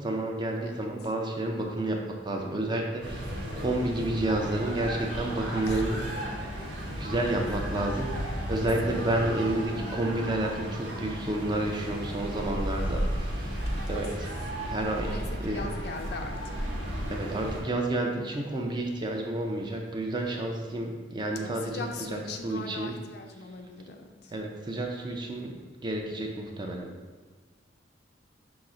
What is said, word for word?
Zaman geldiği zaman bazı şeylerin bakımını yapmak lazım. Özellikle kombi gibi cihazların gerçekten bakımlarını güzel yapmak lazım. Özellikle ben elimdeki kombiyle alakalı çok büyük sorunlar yaşıyorum son zamanlarda. Evet, her ay. Evet, artık yaz geldiği için kombiye ihtiyacım olmayacak. Bu yüzden şanslıyım. Yani sadece sıcak, sıcak su için. Evet, sıcak su için gerekecek muhtemelen.